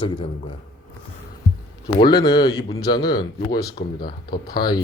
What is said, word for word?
되는 거야. 원래는 이 문장은 요거였을 겁니다. 더 파이